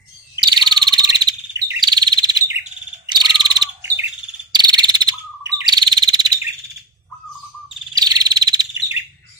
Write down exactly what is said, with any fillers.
(no speech)